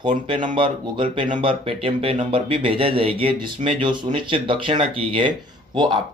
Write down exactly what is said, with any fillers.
phone पे number, Google पे number, Paytm पे नंबर भी भेजा जाएगी, जिसमें जो सुनिश्चित दक्षिणा की है वो आप